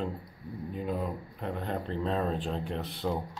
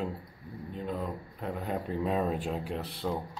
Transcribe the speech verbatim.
you know, had a happy marriage, I guess. So